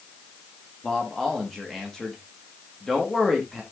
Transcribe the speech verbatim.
Bob Ollinger answered, "Don't worry,